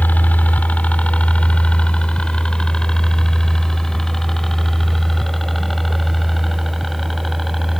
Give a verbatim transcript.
(no speech)